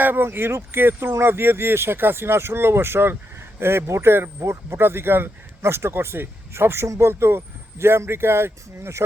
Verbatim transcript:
এবং ইউরোপকে তুলনা দিয়ে দিয়ে শেখ হাসিনা ষোলো বছর ভোটের ভোট ভোটাধিকার নষ্ট করছে। সবসময় বলতো যে আমেরিকায়